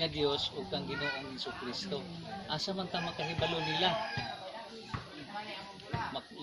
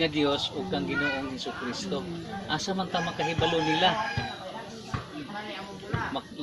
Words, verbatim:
nga Dios ug kang Ginoong Hesukristo. Asa man ta makahibalo nila?